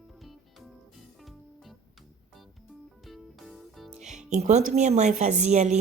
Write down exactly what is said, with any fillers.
Enquanto minha mãe fazia ali